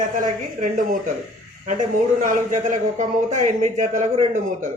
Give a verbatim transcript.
జతలకి రెండు మూతలు అంటే మూడు నాలుగు జతలకు ఒక మూత, ఎనిమిది జతలకు రెండు మూతలు.